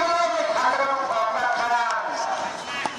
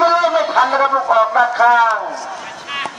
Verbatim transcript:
ก็ไม่ทันระบุออกด้านข้าง